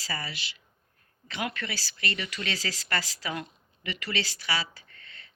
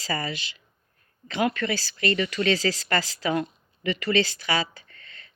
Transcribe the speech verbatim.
Sage, grand pur esprit de tous les espaces-temps, de tous les strates,